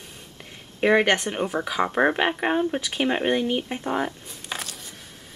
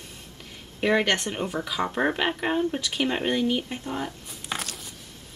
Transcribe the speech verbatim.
iridescent over copper background, which came out really neat, I thought.